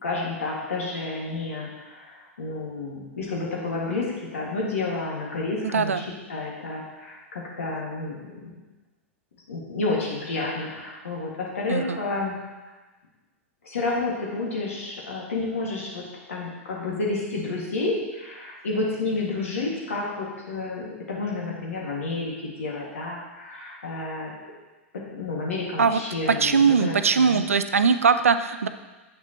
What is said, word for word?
скажем так, даже не, ну, если бы это был английский, это одно дело, а на корейском Да-да. учиться это как-то, м, не очень приятно. Вот. Во-вторых, Мгм. все равно ты будешь, э, ты не можешь вот там как бы завести друзей и вот с ними дружить, как вот э, это можно, например, в Америке делать, да. Э, пот- ну, Америка А вот вообще, почему? наверное, Почему? То есть они как-то